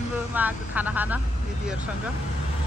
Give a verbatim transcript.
उहाँको खाना खान दिदीहरूसँग